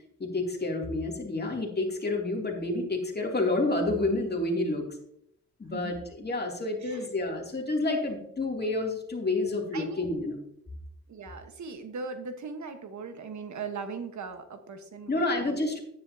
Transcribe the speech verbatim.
He takes care of me. I said, yeah, he takes care of you, but maybe takes care of a lot of other women the way he looks. But yeah, so it is, yeah. So it is like a two ways, two ways of I looking, mean, you know. yeah. See, the the thing I told, I mean, uh, loving uh, a person No, no, with I was uh, just